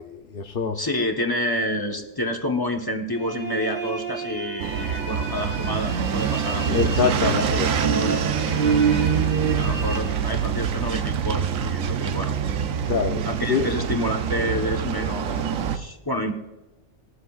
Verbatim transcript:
Y eso... Sí, tienes, tienes como incentivos inmediatos casi, bueno, cada jugada, ¿no? Puede pasar a Exactamente. A lo mejor hay partidos que no vienen cuatro, y entonces, bueno, claro. Aquello que es estimulante es menos... Bueno,